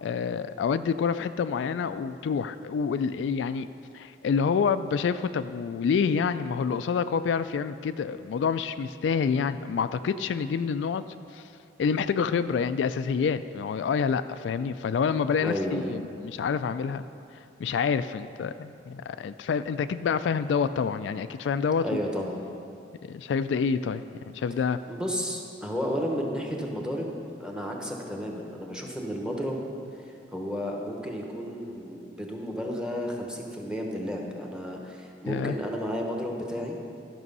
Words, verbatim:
آه، اودي الكرة في حتة معينة وتروح وال- يعني اللي هو بشايفه، طب وليه يعني؟ ما هو اللي قصادك هو بيعرف يعمل كده، الموضوع مش مستاهل يعني. ما اعتقدش ان دي من النقط اللي محتاجة خبرة يعني، دي اساسيات هو اه يا لا، فاهمني؟ فلو انا لما بلاقي ايوه نفسي مش عارف اعملها، مش عارف انت يعني، انت فاهم، انت اكيد بقى فاهم دوت طبعا يعني، اكيد فاهم دوت. ايوه طبعا. وشايف ده ايه طيب؟ يعني شايف ده. بص، هو اولا من ناحيه المضارب انا عكسك تماما. انا بشوف ان المضرب هو ممكن يكون بدون مبالغه خمسين في المية من اللعب. انا ممكن يا انا معايا مضرب بتاعي